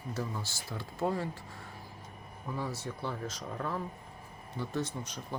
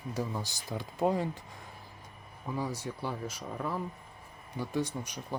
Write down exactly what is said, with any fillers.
де в нас Start Point. У нас є клавіша Run. Натиснувши клавішу